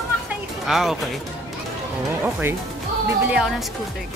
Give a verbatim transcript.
Ah, okay. Oo, okay. Bibili ako ng scooter.